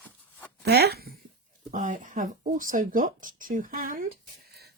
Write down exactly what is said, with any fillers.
there. I have also got to hand